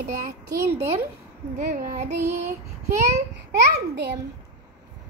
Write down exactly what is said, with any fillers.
Racking them, here, rag them.